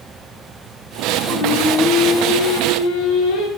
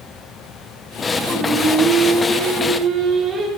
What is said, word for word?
(no speech)